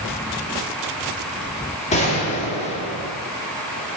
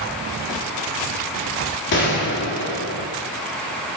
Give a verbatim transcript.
(no speech)